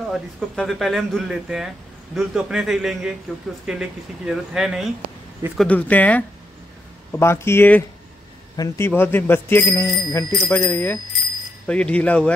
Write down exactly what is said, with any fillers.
और इसको सबसे पहले हम धुल लेते हैं। धुल तो अपने से ही लेंगे क्योंकि उसके लिए किसी की ज़रूरत है नहीं। इसको धुलते हैं। और बाकी ये घंटी बहुत दिन बजती है कि नहीं, घंटी तो बज रही है, तो ये ढीला हुआ है।